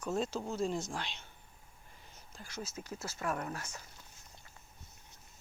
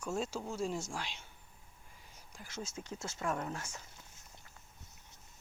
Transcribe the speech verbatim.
Коли то буде, не знаю. Так що ось такі то справи в нас.